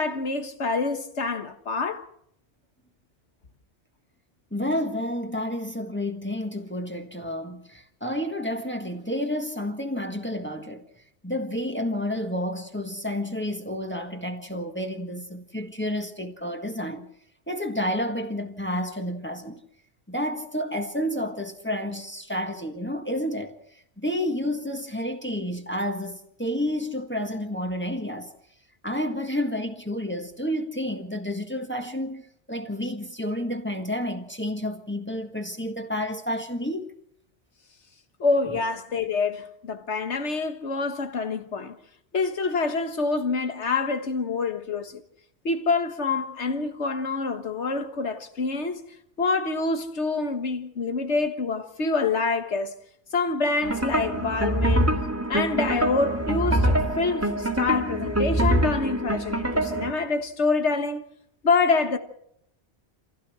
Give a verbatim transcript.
that makes Paris stand apart? Well, well, that is a great thing to put it. Um, uh, you know, definitely, there is something magical about it. The way a model walks through centuries old architecture wearing this futuristic uh, design, it's a dialogue between the past and the present. That's the essence of this French strategy, you know, isn't it? They use this heritage as a stage to present modern ideas. I, but I'm very curious. Do you think the digital fashion, like weeks during the pandemic, change how people perceive the Paris Fashion Week? Oh, yes, they did. The pandemic was a turning point. Digital fashion shows made everything more inclusive. People from any corner of the world could experience what used to be limited to a few alike guests. Some brands like Balmain and Dior used film style presentation, turning fashion into cinematic storytelling. But at the